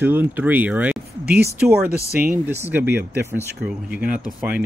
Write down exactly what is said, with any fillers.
two and three, all right? These two are the same. This is going to be a different screw. You're going to have to find